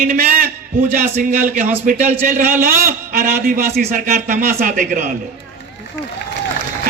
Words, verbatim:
में पूजा सिंगल के हॉस्पिटल चल रहा हो और आदिवासी सरकार तमाशा देख रहा हो।